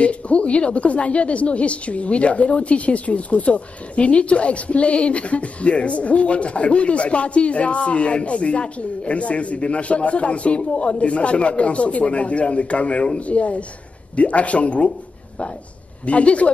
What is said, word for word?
Who, you know, because Nigeria, there's no history. We don't, yeah. They don't teach history in school. So you need to explain yes, who, who these parties N C, are. N C, exactly, exactly. N C N C, the National so, so Council, the National Council for Nigeria and the Cameroons. Yes. The Action Group. Right. The, and this